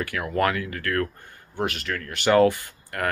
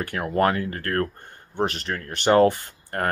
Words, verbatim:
or wanting to do versus doing it yourself.